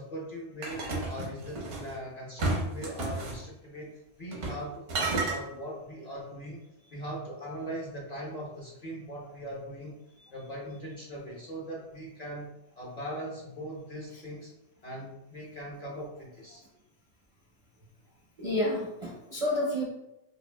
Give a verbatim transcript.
supportive way or is that in a constructive way or a destructive way, we have to focus on what we are doing. We have to analyze the time of the screen, what we are doing uh, by intentional way, so that we can uh, balance both these things and we can come up with this. Yeah. So the few